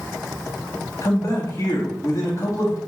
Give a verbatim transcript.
Come back here within a couple of